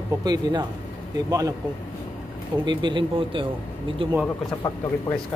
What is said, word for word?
po pwede na. Di ba alam kung kung bibilhin po ito, medyo mura ko sa factory price